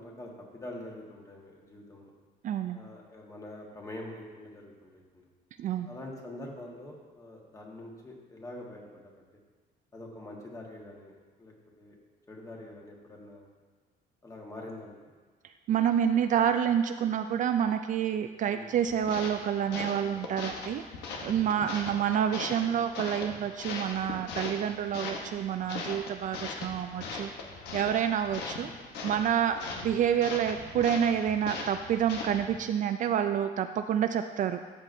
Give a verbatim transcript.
రకాల తప్పిదాలు జరుగుతుంటాయి మీకు జీవితంలో. అవును. ఆహ్, మన ప్రమేయం లేకుండా జరుగుతుంటాయి కొన్ని. అవును. అలాంటి సందర్భాల్లో ఆహ్, దాని నుంచి ఎలాగ బయటపడ్డారంటే అదొక మంచి దారిగా గాని, లేకపోతే చెడు దారిగా గాని ఎప్పుడన్నా అలాగ మారిందా మీకు? మనం ఎన్ని దారులు ఎంచుకున్నా కూడా మనకి గైడ్ హ్మ్. చేసేవాళ్ళు ఒకళ్ళు అనేవాళ్ళుంటారండి. మా మన విషయంలో ఒకళ్ళయ్యుండొచ్చు, మన తల్లిదండ్రులవ్వచ్చు, మన జీవిత భాగస్వామి అవ్వచ్చు, ఎవరైనా అవ్వచ్చు. మన బిహేవియర్‌లో ఎప్పుడైనా ఏదైనా తప్పిదం కనిపిచ్చింది అంటే వాళ్ళు తప్పకుండా చెప్తారు.